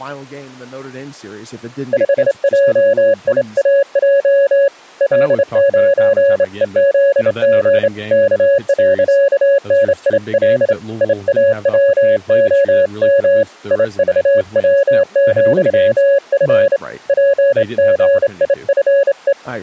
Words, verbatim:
final game in the Notre Dame series if it didn't get canceled just because of a little breeze. I know we've talked about it time and time again, but you know that Notre Dame game and then the Pitt series, those are three big games that Louisville didn't have the opportunity to play this year that really could have boosted their resume with wins. Now, they had to win the games, but right. they didn't have the opportunity to. I